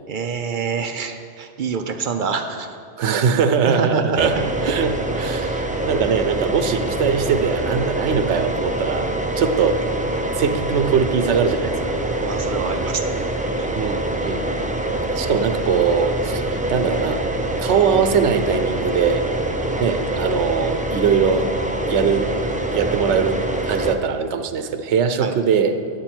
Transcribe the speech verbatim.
えー、いいお客さんだ。なんかね、なんかもし期待してて、なんだないのかよと思ったら、ちょっと接客のクオリティ下がるじゃないですか。まあ、それはありましたね。うん、しかもなんかこう、なんだろうな、顔を合わせないタイミングで、ね、あの、いろいろやる、やってもらえる感じだったらあれかもしれないですけど、部屋食で、はい